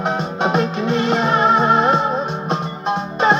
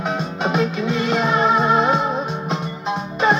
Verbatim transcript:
pick me up.